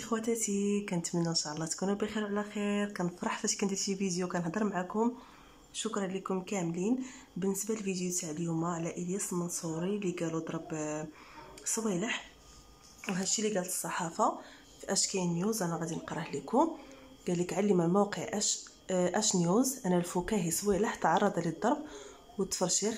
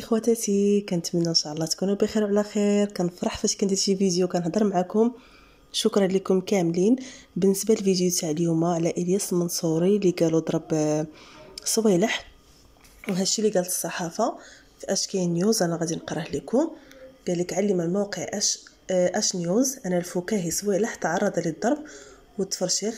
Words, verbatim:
خواتاتي، كنتمنى ان شاء الله تكونوا بخير وعلى خير. كنفرح فاش كندير شي فيديو كنهضر معكم. شكرا لكم كاملين. بالنسبه للفيديو تاع اليوم على الياس المنصوري اللي قالوا ضرب صويلح، وهادشي اللي قالت الصحافه في اش كاين نيوز، انا غادي نقراه لكم. قال لك علم الموقع اش اش نيوز ان الفكاهي صويلح تعرض للضرب والتفرشيخ